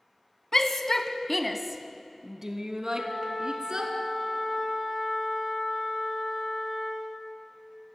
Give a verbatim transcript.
Mister Penis, do you like pizza?